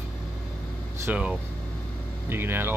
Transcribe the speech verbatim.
So you can add all